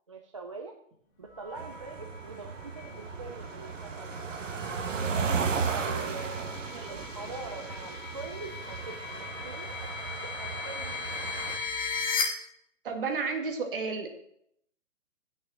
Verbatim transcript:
الشوايه، بتطلعي البارد وتضغطيه تاني بالسالب مثلا. الحراره مع الكويس طب انا عندي سؤال،